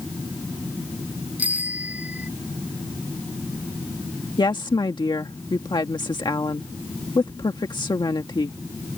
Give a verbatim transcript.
"Yes, my dear," replied Missus Allen, with perfect serenity.